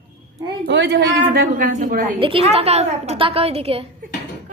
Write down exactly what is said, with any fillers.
ওই যে হয়ে গেছে, দেখো কানে তো পড়া হয়ে গেছে। দেখি টাকা, একটু টাকা ওইদিকে।